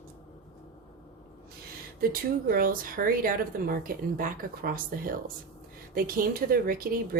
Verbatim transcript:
The two girls hurried out of the market and back across the hills. They came to the rickety bridge